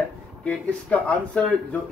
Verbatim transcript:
कि इसका आंसर जो